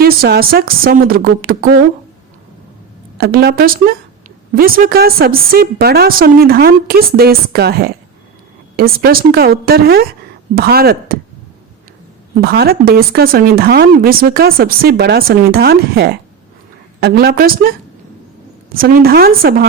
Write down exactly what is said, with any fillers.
के शासक समुद्रगुप्त को। अगला प्रश्न, विश्व का सबसे बड़ा संविधान किस देश का है? इस प्रश्न का उत्तर है भारत। भारत देश का संविधान विश्व का सबसे बड़ा संविधान है। अगला प्रश्न, संविधान सभा